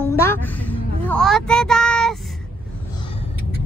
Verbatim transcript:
onda. Ote das.